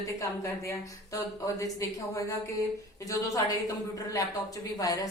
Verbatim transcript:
ਤੇ ਕੰਮ ਕਰਦੇ ਆ ਤਾਂ ਉਹਦੇ ਚ ਦੇਖਿਆ ਹੋਵੇਗਾ ਕਿ ਜਦੋਂ ਸਾਡੇ ਕੰਪਿਊਟਰ ਲੈਪਟਾਪ ਚ ਵੀ ਵਾਇਰਸ